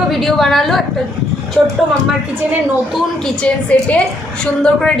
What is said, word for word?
video বানালো একটা ছোট্ট মাম্মার কিচেনে, নতুন কিচেন সেটে সুন্দর করে